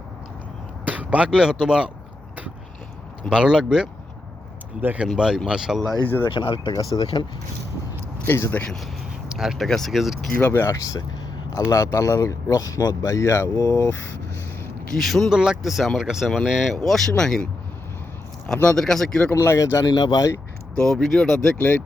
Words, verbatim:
পাকলে হয়তো বা ভালো লাগবে। দেখেন ভাই মাশাআল্লাহ, এই যে দেখেন আরেকটা গাছে দেখেন, এই যে দেখেন আরেকটা গাছে খেজুর কীভাবে আসছে, আল্লাহ তাআলার রহমত ভাইয়া। ও কি সুন্দর লাগতেছে আমার কাছে, মানে অসীমাহীন। আপনাদের কাছে কীরকম লাগে জানি না ভাই, তো ভিডিওটা দেখলে